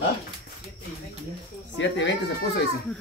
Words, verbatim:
siete y veinte se puso, dice.